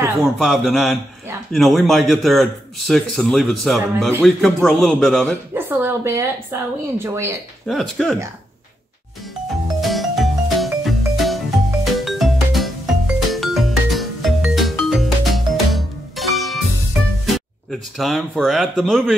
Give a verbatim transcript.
perform five to nine. Yeah. You know, we might get there at six and leave at seven, seven. But we come for a little bit of it. Just a little bit, so we enjoy it. Yeah, it's good. Yeah. It's time for At the Movies.